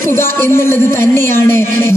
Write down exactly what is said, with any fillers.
എന്നുള്ളത് തന്നെയാണ്